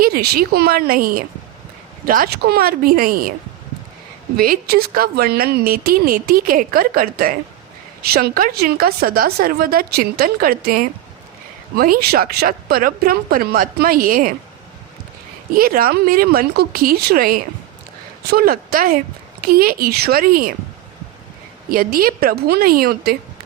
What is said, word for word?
ये ऋषि कुमार नहीं है, राजकुमार भी नहीं है। वेद जिसका वर्णन नेति नेति कहकर करता है, शंकर जिनका सदा सर्वदा चिंतन करते हैं, वहीं साक्षात परब्रह्म परमात्मा ये है। ये राम मेरे मन को खींच रहे हैं, सो लगता है कि ये ईश्वर ही है। यदि ये प्रभु नहीं होते